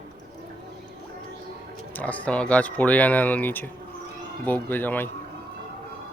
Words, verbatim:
আসতে আমার গাছ পড়ে যায় না নিচে, বকবে জামাই।